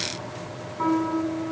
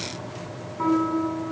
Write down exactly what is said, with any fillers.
(no speech)